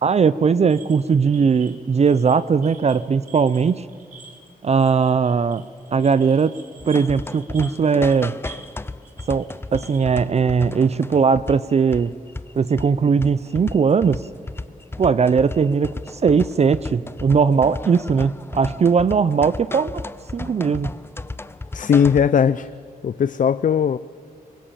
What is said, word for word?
Ah, é, pois é, curso de, de exatas, né, cara? Principalmente, a, a galera, por exemplo, se o curso é, são, assim, é, é estipulado para ser, para ser concluído em cinco anos, pô, a galera termina com seis, sete. O normal é isso, né? Acho que o anormal que é formar com cinco mesmo. Sim, verdade. O pessoal que eu